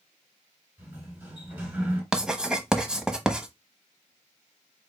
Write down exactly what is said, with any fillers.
(no speech)